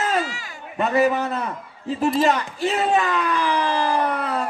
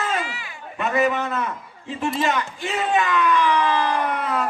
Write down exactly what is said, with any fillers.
Bagaimana? Itu dia Irwan.